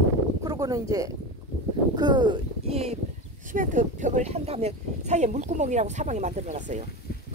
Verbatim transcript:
그러고는 이제 그 이 시멘트 벽을 한 다음에 사이에 물구멍이라고 사방에 만들어 놨어요.